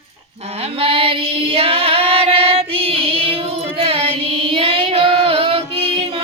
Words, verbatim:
हमारी